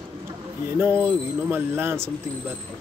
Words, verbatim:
You know, you normally learn something, but